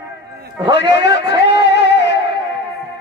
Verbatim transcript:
হয়ে আছে